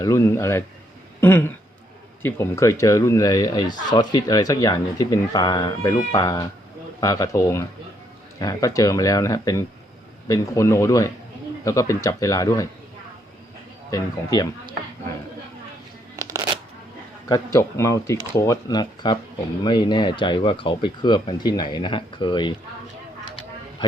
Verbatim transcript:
รุ่นอะไร ที่ผมเคยเจอรุ่นอะไรไอ้ซอสฟิตอะไรสักอย่างเนี่ยที่เป็นปลาเป็นลูกปลาปลากระทงนะฮะก็เจอมาแล้วนะฮะเป็นเป็นโคโนด้วยแล้วก็เป็นจับเวลาด้วยเป็นของเทียมกระจกมัลติโค้ดนะครับผมไม่แน่ใจว่าเขาไปเคลือบกันที่ไหนนะฮะเคย